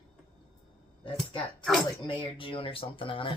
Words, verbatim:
That's got till like May or June or something on it.